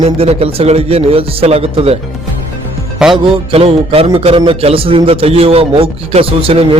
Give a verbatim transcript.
ದೈನಂದಿನ ಕೆಲಸಗಳಿಗೆ ನಿಯೋಜಿಸಲಾಗುತ್ತದೆ ಹಾಗೂ ಕೆಲವು ಕಾರ್ಮಿಕರನ್ನು ಕೆಲಸದಿಂದ ತೆಗೆಯುವ ಮೌಖಿಕ ಸೂಚನೆ